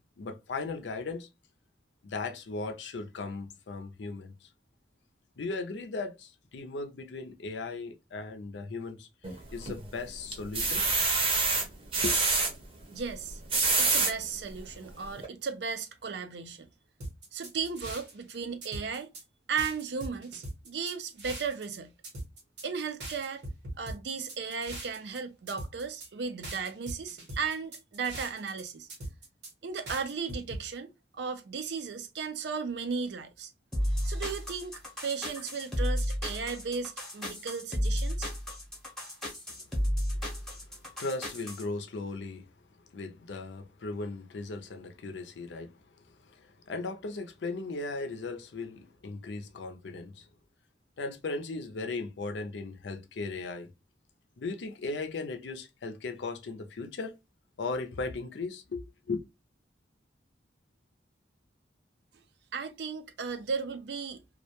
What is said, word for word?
But final guidance, that's what should come from humans. Do you agree that teamwork between A I and uh, humans is the best solution? Yes, it's a best solution or it's a best collaboration. So teamwork between A I and humans gives better result. In healthcare, uh, these A I can help doctors with diagnosis and data analysis. In the early detection of diseases can solve many lives. So do you think patients will trust A I based medical suggestions? Trust will grow slowly with the proven results and accuracy, right? And doctors explaining A I results will increase confidence. Transparency is very important in healthcare A I. Do you think A I can reduce healthcare cost in the future or it might increase? I think uh, there will be